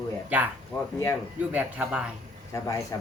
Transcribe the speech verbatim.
จ้าพอเพียงอยู่แบบสบายสบาย